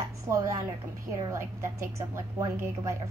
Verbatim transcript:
slow down your computer, like that takes up like one gigabyte or